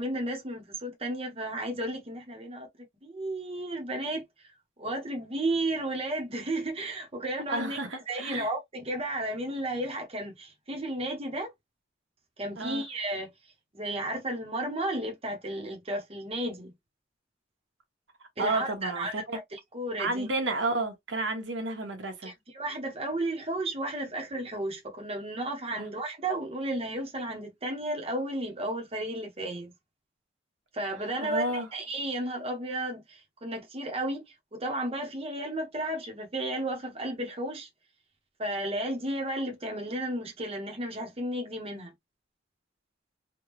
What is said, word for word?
منا ناس من فصول تانية، فعايزة أقول لِك إن إحنا بقينا قطر كبير بنات وقطر كبير ولاد وكنا بنقعد نجري زي العُبط كده على مين اللي هيلحق. كان في في النادي ده كان في آه. زي عارفة المرمى اللي هي بتاعة ال اللي بتبقى في النادي، آه العارضة طبعًا العارضة عارفاها، بتاعة الكورة دي. عندنا آه، كان عندي منها في المدرسة. كان في واحدة في أول الحوش وواحدة في آخر الحوش، فكنا بنقف عند واحدة ونقول اللي هيوصل عند التانية الأول يبقى هو الفريق اللي فايز. فبدأنا بقى إن إحنا آه. إيه، يا نهار أبيض! كنا كتير أوي، وطبعًا بقى في عيال ما بتلعبش، ففي عيال واقفة في قلب الحوش، فالعيال دي هي بقى اللي بتعمل لنا المشكلة، إن إحنا مش عارفين نجري منها.